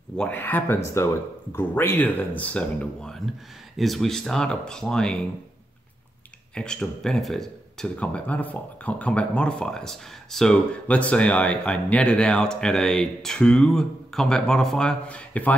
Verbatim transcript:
What happens though at greater than seven to one is we start applying extra benefit to the combat, modifi combat modifiers. So let's say I, I net it out at a two combat modifier. If I